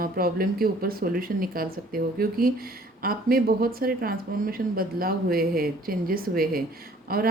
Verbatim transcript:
problem के ऊपर solution निकाल सकते हो, क्योंकि आप में बहुत सारे ट्रांसफॉर्मेशन बदलाव हुए हैं, चेंजेस हुए हैं और